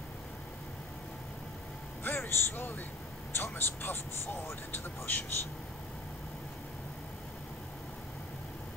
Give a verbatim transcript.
Very slowly, Thomas puffed forward into the bushes.